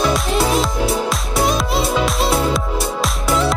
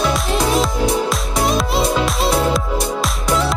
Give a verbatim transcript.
(no speech)